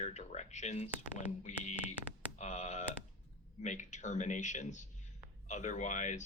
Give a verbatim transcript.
directions when we uh, make terminations. Otherwise,